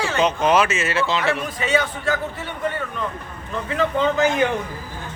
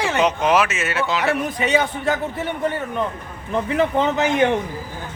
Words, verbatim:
କହ ଟିକେ ସେଇଟା କ'ଣ ମୁଁ ସେଇ ଅସୁବିଧା କରୁଥିଲି ମୁଁ କହିଲି ନବୀନ କ'ଣ ପାଇଁ ଇଏ ହେଉନି